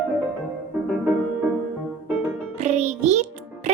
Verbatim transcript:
Привіт!